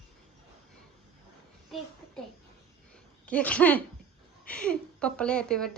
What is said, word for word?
cake नाही पप्पाला happy birthday